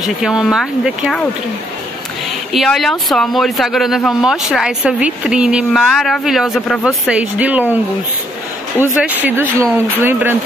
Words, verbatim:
Aqui é uma mais linda que a outra. E olham só, amores, agora nós vamos mostrar essa vitrine maravilhosa pra vocês, de longos. Os vestidos longos, lembrando